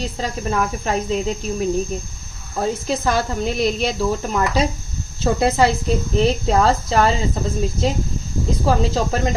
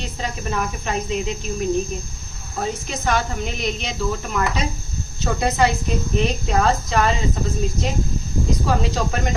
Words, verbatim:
इस तरह के बना के फ्राइज दे देती हूँ भिंडी के। और इसके साथ हमने ले लिया दो टमाटर छोटे साइज के, एक प्याज, चार सब्ज मिर्चें, इसको हमने चॉपर में